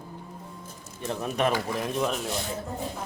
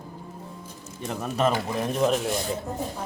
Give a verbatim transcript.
જરાક અંધારું પડે, અંજવાળે લેવા દે.